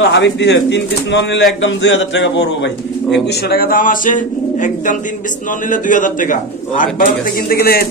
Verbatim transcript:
হাবিব দিছে তিন পিস নন নিলে একদম দুই হাজার টাকা পড়বো ভাই। একুশশো টাকা দাম আসে, একদম তিন পিস নন নিলে দুই হাজার টাকা। আট বারোতে কিনতে গেলে